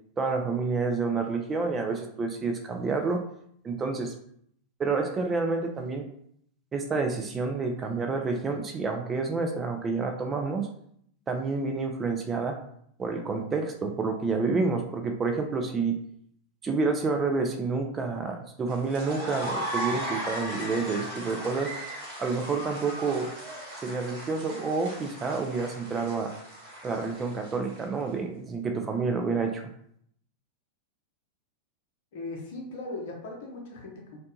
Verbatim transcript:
toda la familia es de una religión y a veces tú decides cambiarlo. Entonces, pero es que realmente también esta decisión de cambiar de religión, sí, aunque es nuestra, aunque ya la tomamos, también viene influenciada por el contexto, por lo que ya vivimos. Porque, por ejemplo, si, si hubiera sido al revés, si nunca, si tu familia nunca te hubiera inculcado en la iglesia, ese tipo de cosas, a lo mejor tampoco sería religioso, o quizá hubieras entrado a la religión católica, ¿no? De, sin que tu familia lo hubiera hecho. Eh, sí, claro, y aparte mucha gente que